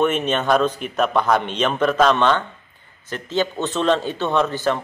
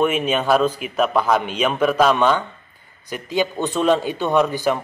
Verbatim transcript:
poin yang harus kita pahami. Yang pertama, setiap usulan itu harus disampaikan